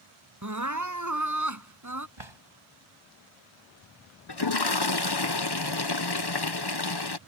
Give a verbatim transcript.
(no speech)